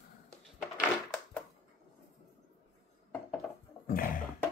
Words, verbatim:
네.